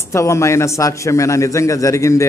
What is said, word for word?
వాస్తవమైన సాక్ష్యమేనా, నిజంగా జరిగిందే